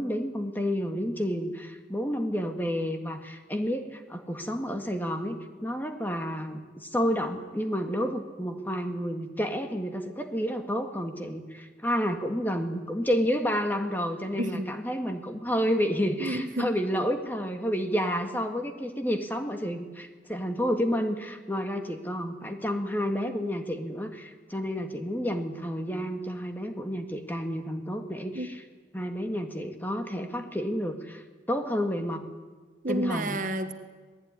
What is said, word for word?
đến công ty rồi đến chiều bốn năm giờ về. Và em biết ở cuộc sống ở Sài Gòn ấy nó rất là sôi động, nhưng mà đối với một vài người trẻ thì người ta sẽ thích nghĩ là tốt. Còn chị à, cũng gần cũng trên dưới ba mươi lăm rồi, cho nên là cảm thấy mình cũng hơi bị hơi bị lỗi thời, hơi bị già so với cái cái, cái nhịp sống ở sự, sự thành phố Hồ Chí Minh. Ngoài ra chị còn phải chăm hai bé của nhà chị nữa, cho nên là chị muốn dành thời gian cho hai bé của nhà chị càng nhiều càng tốt, để hai bé nhà chị có thể phát triển được tốt hơn về mặt tinh thần. Nhưng mà